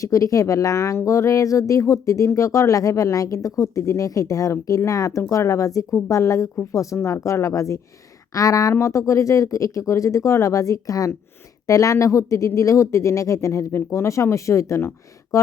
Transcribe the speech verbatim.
করে খাই পেলাম আঙ্গরে যদি সত্যি দিন কেউ করলা খাই পেলাম কিন্তু সত্যি দিনে খাইতে হারম কি না তুমি করলা ভাজি খুব ভালো লাগে খুব পছন্দ আর করলা ভাজি আর আর মতো করে যে একে করে যদি করলা ভাজি খান তাহলে আর না সত্যি দিন দিলে সত্যি দিনে খাইতে হারবেন কোনো সমস্যা হইতো না।